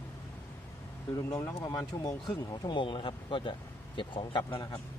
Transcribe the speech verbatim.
โดยรวมๆแล้วก็ประมาณชั่วโมงครึ่งของชั่วโมงนะครับก็จะเก็บของกลับแล้วนะครับ